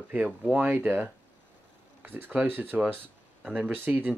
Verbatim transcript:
appear wider because it's closer to us and then receding